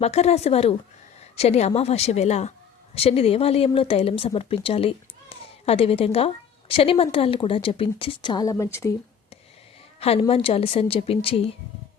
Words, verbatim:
మకర రాశి వారు శని అమావాస్య వేళ శని దేవాలయంలో తైలం సమర్పించాలి. అదేవిధంగా శని మంత్రాలను కూడా జపించి చాలా మంచిది. హనుమాన్ చాలీసాను జపించి